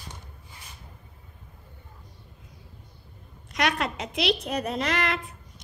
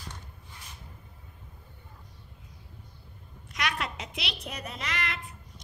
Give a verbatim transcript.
ها قد أتيت يا بنات.